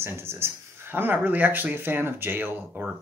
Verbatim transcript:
sentences. I'm not really actually a fan of jail or